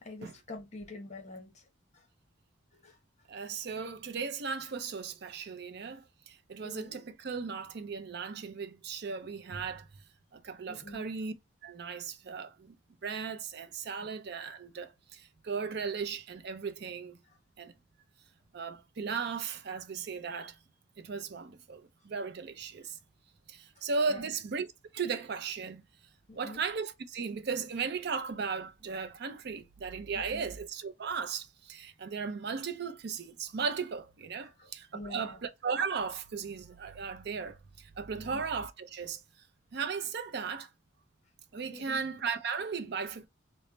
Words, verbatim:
I just completed my lunch. Uh, so today's lunch was so special, you know. It was a typical North Indian lunch in which uh, we had a couple of Mhm. curries, and nice uh, breads, and salad, and uh, curd relish, and everything, and uh, pilaf, as we say that. It was wonderful, very delicious. So this And brings me to the question, what Mhm. kind of cuisine? Because when we talk about uh, country that India Mhm. is, it's so vast, and there are multiple cuisines, multiple, you know, a, a Yeah. plethora of cuisines are, are there, a Mhm. plethora of dishes. Having said that, we Mhm. can primarily bifurcate.